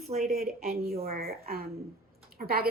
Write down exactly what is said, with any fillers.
inflated and your um, our bag is